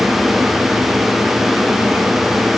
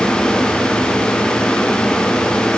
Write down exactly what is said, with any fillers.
(no speech)